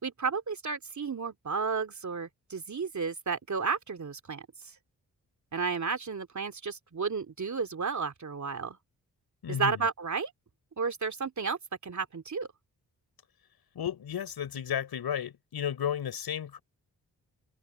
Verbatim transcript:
we'd probably start seeing more bugs or diseases that go after those plants. And I imagine the plants just wouldn't do as well after a while. Is that hmm about right? Or is there something else that can happen too? Well, yes, that's exactly right. You know, growing the same